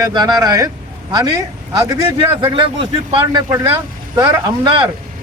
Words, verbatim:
जाणार आहेत आणि अगदीच या सगळ्या गोष्टीत पार नाही पडल्या तर आमदार